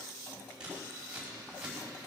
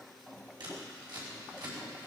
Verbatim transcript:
(no speech)